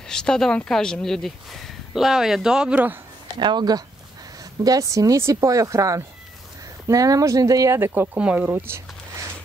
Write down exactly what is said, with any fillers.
Šta da vam kažem, ljudi? Leo je dobro, evo ga. Gde si? Nisi pojeo hranu. Ne, ne može ni da jede koliko mu je vruće.